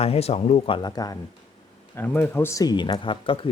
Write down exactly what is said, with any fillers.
ให้สองลูกก่อนละกันเมื่อเขาสี่นะครับก็คือ